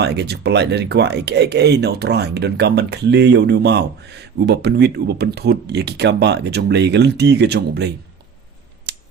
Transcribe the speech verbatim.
cái chữ lại lên quậy cái cái nào trai cái đơn cam ban clear yêu new mau uba penwit uba penthut ya ki kamba cái trong lei cái lenti cái trong oblei